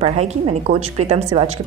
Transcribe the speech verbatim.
पढ़ाई की। मैंने कोच प्रीतम सिवाच के